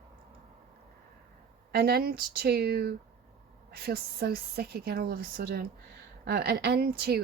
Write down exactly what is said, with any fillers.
An end to... I feel so sick again all of a sudden. Uh, an end to